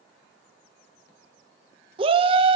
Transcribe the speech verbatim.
(no speech)